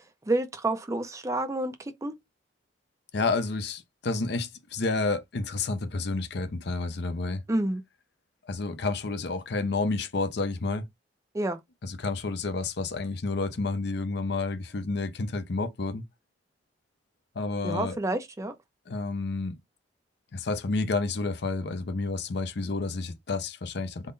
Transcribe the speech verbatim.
Wild drauf losschlagen und kicken? Ja, also ich da sind echt sehr interessante Persönlichkeiten teilweise dabei. Mhm. Also, Kampfsport ist ja auch kein Normie-Sport, sage ich mal. Ja. Also, Kampfsport ist ja was, was eigentlich nur Leute machen, die irgendwann mal gefühlt in der Kindheit gemobbt wurden. Ja, Aber, vielleicht, ja. ähm, das war jetzt bei mir gar nicht so der Fall. Also, bei mir war's zum Beispiel so, dass ich dass ich wahrscheinlich dann